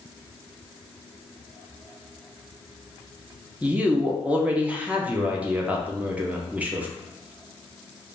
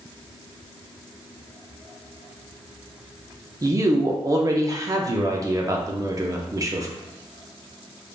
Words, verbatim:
You already have your idea about the murderer, Wishoff.